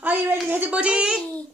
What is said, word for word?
Are you ready, everybody?